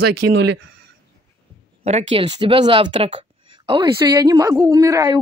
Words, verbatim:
закинули. Ракель, с тебя завтрак. Ой, все, я не могу, умираю.